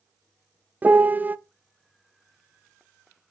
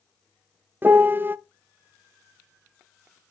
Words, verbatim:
(no speech)